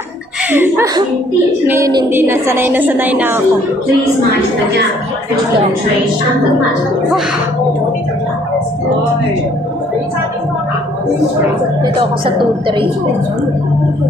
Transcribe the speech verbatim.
Ngayon hindi na, sanay na sanay na ako. Please mind the gap between the train and the platform. Dito ako sa two three.